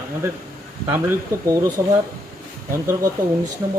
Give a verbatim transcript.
আমাদের তাম্রলিপ্ত পৌরসভার অন্তর্গত উনিশ নম্বর